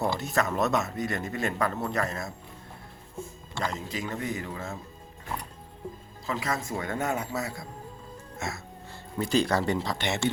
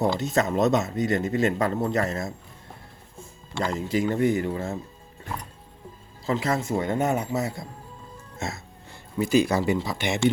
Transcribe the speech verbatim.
อ๋อที่สามร้อยบาทพี่เหรียญนี้เป็นเหรียญปั่นน้ำมนต์ใหญ่นะครับใหญ่จริงๆนะพี่ดูนะครับค่อนข้างสวยและน่ารักมากครับมิติการเป็นพัดแท้พี่